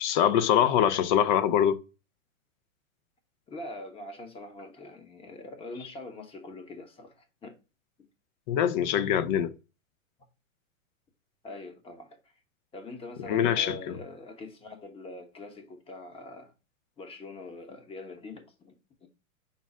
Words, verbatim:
بس قبل صلاح ولا عشان صلاح راح برضه؟ لا، ما عشان صلاح برضه يعني. مش الشعب المصري كله كده الصراحة. لازم نشجع ابننا. أيوة طبعا. طب أنت مثلا، مين هيشجعه؟ آه، أكيد سمعت الكلاسيكو بتاع آه، برشلونة وريال مدريد.